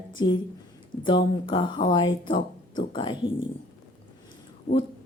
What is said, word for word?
রাজ্যের দমকা হাওয়ায় তপ্ত কাহিনী।